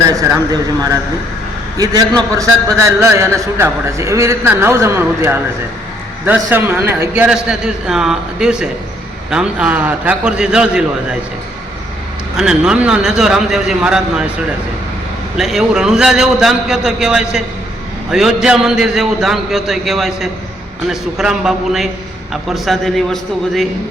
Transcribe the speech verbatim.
રામદેવજી મહારાજની એ દેગનો પ્રસાદ બધા લઈ અને છૂટા પડે છે. એવી રીતના નવ જમણ સુધી હાલે છે. દસ જમણ અને અગિયારસના દિવસે રામ ઠાકોરજી જળ ઝીલવા જાય છે અને નોમનો નેજો રામદેવજી મહારાજનો અહીં સડે છે. એટલે એવું રણુજા જેવું ધામ કહો તો કહેવાય છે, અયોધ્યા મંદિર જેવું ધામ કહો તો કહેવાય છે. અને સુખરામ બાપુની આ પ્રસાદીની વસ્તુ બધી